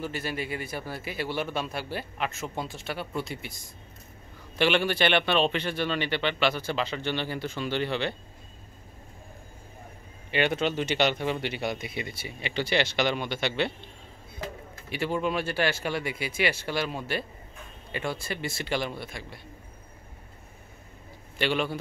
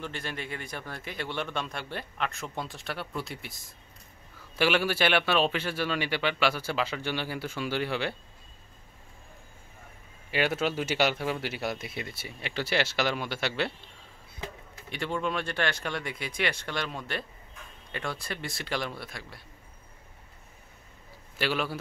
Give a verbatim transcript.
Design দেখিয়ে দিচ্ছি আপনাদেরকে। এগুলোর দাম থাকবে আটশো পঞ্চাশ টাকা প্রতি পিস। তো এগুলো কিন্তু চাইলে আপনারা অফিসের জন্য নিতে পারেন, প্লাস হচ্ছে বাসার জন্য কিন্তু সুন্দরই হবে। এটা তো টোটাল দুইটি কালার থাকবে, আমি দুইটি কালার দেখিয়ে দিচ্ছি। একটা হচ্ছে অ্যাশ কালার মধ্যে থাকবে, ইতিপূর্বে আমরা যেটা অ্যাশ কালার দেখিয়েছি অ্যাশ কালার মধ্যে, এটা হচ্ছে বিস্কিট কালার মধ্যে থাকবে। এগুলো কিন্তু